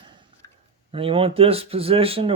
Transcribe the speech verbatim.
And you want this position to